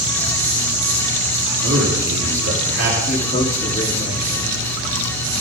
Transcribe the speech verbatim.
How do you approach the rig?